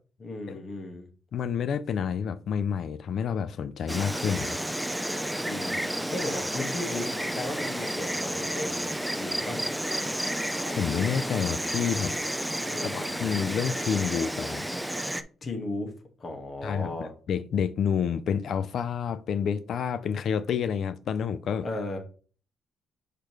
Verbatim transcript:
อืมอืมมันไม่ได้เป็นอะไรที่แบบใหม่ๆทำให้เราแบบสนใจมากขึ้นนะครับอืมก็เดี๋ยวนะอาชีพนี้แปลว่าเป็นของตัวเองมาตั้งแต่กี่ปีแล้วครับผมไม่แน่ใจว่าพี่แบบแต่มีเรื่องทีนวูฟ ทีนวูฟอ๋อใช่ครับแบบเด็กเด็กหนุ่มเป็นอัลฟาเป็นเบต้าเป็นไคโอตี้อะไรเงี้ยครับตอนนั้นผมก็เออ